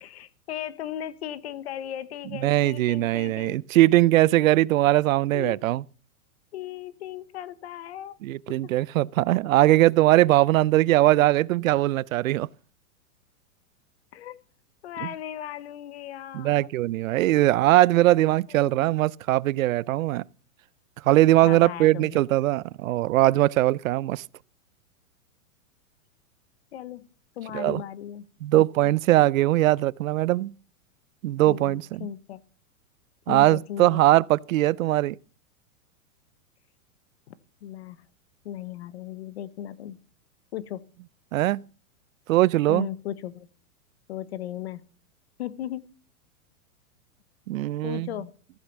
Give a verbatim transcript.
ये तुमने चीटिंग करी है, ठीक है, नहीं जी, चीटिंग नहीं करी है। नहीं, चीटिंग कैसे करी, तुम्हारे सामने ही बैठा हूँ। चीटिंग करता है। चीटिंग क्या करता है आगे, क्या तुम्हारी भावना अंदर की आवाज आ गई, तुम क्या बोलना चाह रही हो? मैं नहीं मानूंगी मैं यार। क्यों नहीं भाई, आज मेरा दिमाग चल रहा है, मस्त खा पी के बैठा हूँ मैं। खाली दिमाग क्या मेरा खाया पेट नहीं तुमने? चलता था। और राजमा चावल खाया मस्त। चलो, तुम्हारी चलो, बारी है। दो पॉइंट से आगे हूँ, याद रखना मैडम। दो हम्म, पॉइंट से। ठीक है। ठीक आज है, तो ठीक है। हार पक्की है तुम्हारी। मैं नहीं हारूंगी, देखना तुम। पूछो। है, सोच लो। हम्म, पूछो। सोच रही हूँ मैं। पूछो। हम्म,